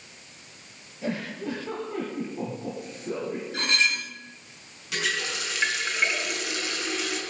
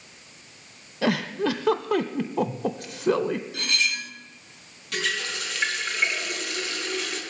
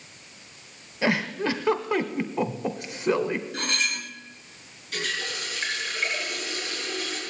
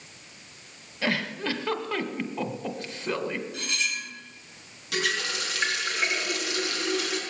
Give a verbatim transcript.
I know, silly.